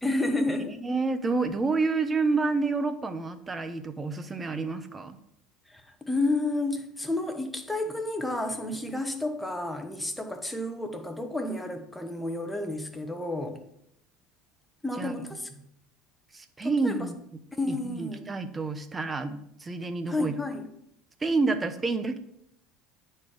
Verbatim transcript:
えー、どう、どういう順番でヨーロッパ回ったらいいとかおすすめありますか？うーん、その行きたい国が、その東とか西とか中央とかどこにあるかにもよるんですけど、まあじゃあ、でも確スペか、例えば、インえに行きたーいとしたら、ついでにどこ行く？はいはい。スペインだったらスペインだけ